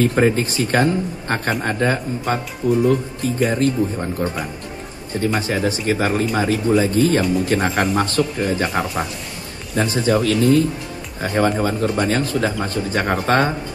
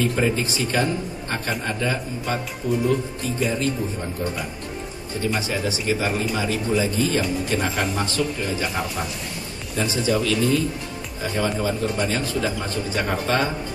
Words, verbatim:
Diprediksikan akan ada empat puluh tiga ribu hewan kurban. Jadi masih ada sekitar lima ribu lagi yang mungkin akan masuk ke Jakarta. Dan sejauh ini hewan-hewan kurban yang sudah masuk di Jakarta